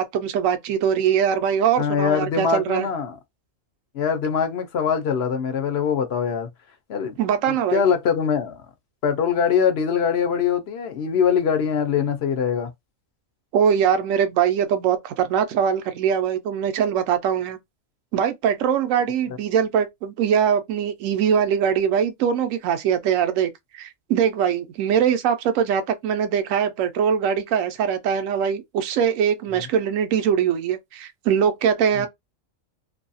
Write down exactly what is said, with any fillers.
तुमसे बातचीत हो रही है यार भाई। और हाँ सुनाओ यार, यार, क्या चल दिमाग में रहा ना, यार दिमाग में एक सवाल चल रहा था मेरे, पहले वो बताओ यार। यार है? बता ना क्या भाई। लगता है तुम्हें, पेट्रोल गाड़ियाँ डीजल गाड़ियाँ बढ़िया होती हैं, ईवी वाली गाड़ियाँ यार लेना सही रहेगा? ओ यार मेरे भाई, ये तो बहुत खतरनाक सवाल कर लिया भाई तुमने। चल बताता हूँ यार। भाई पेट्रोल गाड़ी, अच्छा। डीजल पेट या अपनी ईवी वाली गाड़ी, भाई दोनों की खासियत है यार। देख देख भाई, मेरे हिसाब से तो जहां तक मैंने देखा है, पेट्रोल गाड़ी का ऐसा रहता है ना भाई, उससे एक हम्म, मैस्कुलिनिटी जुड़ी हुई है। लोग कहते हैं यार